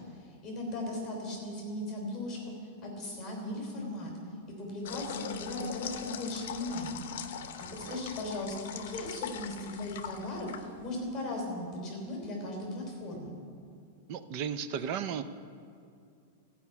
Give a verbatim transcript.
Иногда достаточно изменить обложку, описание или формат, и публикация набирает гораздо больше внимания. Подскажи, пожалуйста, какие особенности твоих товаров можно по-разному подчеркнуть для каждой платформы? Ну, для Инстаграма